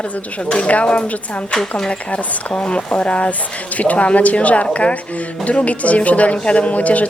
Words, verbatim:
Bardzo dużo biegałam, rzucałam piłką lekarską oraz ćwiczyłam na ciężarkach. Drugi tydzień przed Olimpiadą Młodzieży